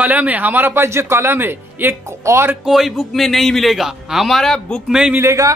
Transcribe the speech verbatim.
कलम है, हमारे पास जो कलम है एक और कोई बुक में नहीं मिलेगा, हमारा बुक में ही मिलेगा।